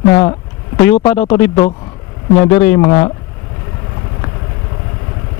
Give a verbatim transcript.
na Toyota daw to dito nya dire mga